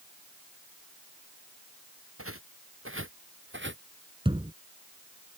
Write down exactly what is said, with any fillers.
(no speech)